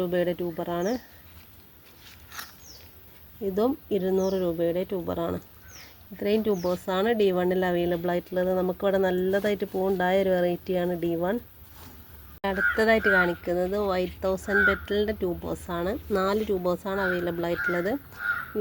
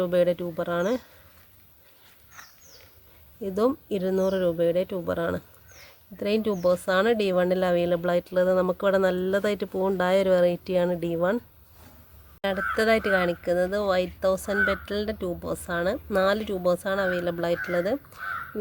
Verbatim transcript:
രൂപയുടെ ട്യൂബറാണ്. ഇതും ഇരുന്നൂറ് രൂപയുടെ ട്യൂബറാണ്. ഇത്രയും ട്യൂബേഴ്സാണ് ഡി വണ്ണിൽ അവൈലബിൾ ആയിട്ടുള്ളത്. നമുക്കിവിടെ നല്ലതായിട്ട് പൂവുണ്ടായ ഒരു വെറൈറ്റിയാണ് ഡി വൺ. അടുത്തതായിട്ട് കാണിക്കുന്നത് വൈറ്റ് തൗസൻഡ് പെറ്റലിൻ്റെ ട്യൂബേഴ്സാണ്. നാല് ട്യൂബേഴ്സാണ് അവൈലബിൾ ആയിട്ടുള്ളത്.